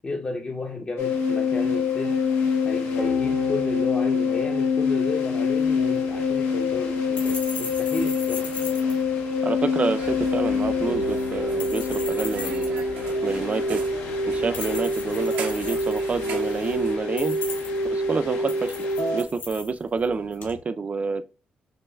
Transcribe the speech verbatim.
يقدر يجيب واحد جامد في مكان السن، هي هيجيب كل اللي هو عايزه، هيعمل كل اللي يقدر عليه عشان يكسب الدوري السنغالي، مستحيل يكسبه. على فكرة سيتي فعلا معاه فلوس بس بيصرف أقل من من اليونايتد. مش شايف اليونايتد بيقول لك أنا بيجيب صفقات بملايين ملايين بس كلها صفقات فاشلة، بيصرف بيصرف أقل من اليونايتد و